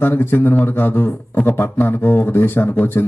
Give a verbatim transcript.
ప్రాంతానికి చెందిన వారు కాదు, ఒక పట్టణానికో ఒక దేశానికో చెందిన